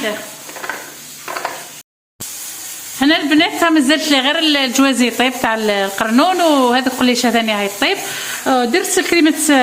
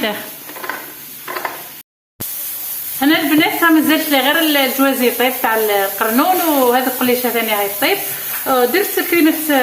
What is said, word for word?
هنا البنات راه مازالت لي غير الجواز يطيب تاع القرنون وهذا كلشي ثاني غيطيب. درت كريمه